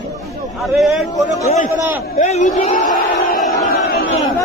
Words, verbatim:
আরে কোনো কথা না এই